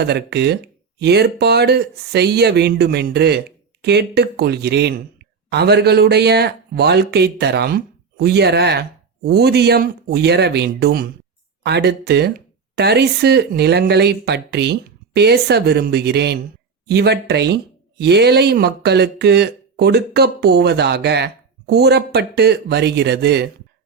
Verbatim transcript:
அதற்கு ஏற்பாடு செய்ய வேண்டுமென்று கேட்டுக்கொள்கிறேன். அவர்களுடைய வாழ்க்கை தரம் உயர, ஊதியம் உயர வேண்டும். அடுத்து தரிசு நிலங்களை பற்றி பேச விரும்புகிறேன். இவற்றை ஏழை மக்களுக்கு கொடுக்கப் போவதாக கூறப்பட்டு வருகிறது.